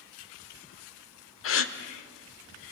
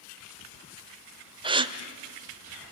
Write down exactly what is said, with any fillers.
(no speech)